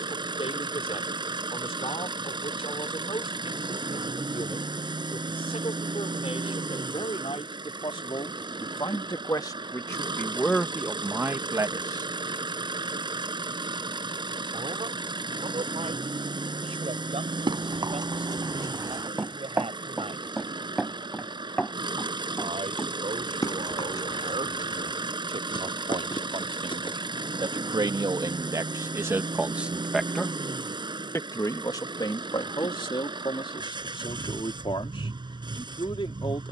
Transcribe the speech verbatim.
daily gazette, on the staff of which I was a most insignificant unit, with the settled determination that very night, if possible, to find the quest which should be worthy of my Gladys. However, what would I should have done to spend the we had tonight? I suppose you are aware, checking off points constant, that the cranial index is a constant factor. Victory was obtained by wholesale promises of social reforms, including old